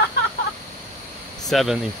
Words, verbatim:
seven.